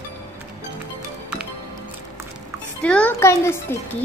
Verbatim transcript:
Still kind of sticky.